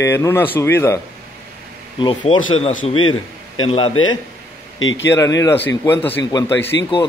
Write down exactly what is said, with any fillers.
en una subida lo forcen a subir en la D y quieran ir a cincuenta, cincuenta y cinco,